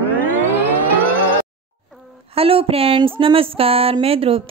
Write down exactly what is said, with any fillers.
Hello friends, नमस्कार। मैं द्रौपदी